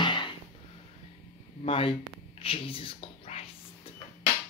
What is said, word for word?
My Jesus Christ.